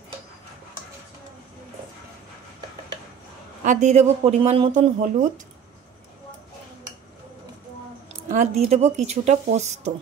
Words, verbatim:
আর দিয়ে দেবো পরিমাণ মতন হলুদ, আর দিয়ে দেবো কিছুটা পোস্ত।